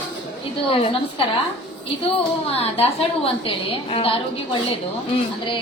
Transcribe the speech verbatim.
ಇದು ನಮಸ್ಕಾರ. ಇದು ದಾಸವಾಳ ಹೂವು ಅಂತೇಳಿ, ಇದು ಆರೋಗ್ಯಕ್ಕೆ ಒಳ್ಳೇದು. ಅಂದ್ರೆ